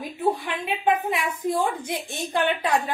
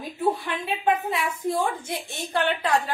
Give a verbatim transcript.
আমি two hundred percent assure যে এই কালারটা আজরাক